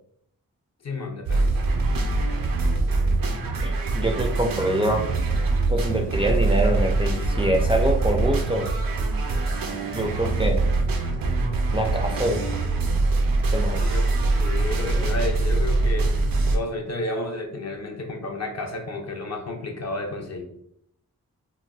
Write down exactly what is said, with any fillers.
Sí, man, depende. Yo creo que como yo, pues invertiría el dinero, si es algo por gusto, yo creo que una casa, Ay, yo creo que todos ahorita deberíamos de tener en mente comprar una casa, como que es lo más complicado de conseguir.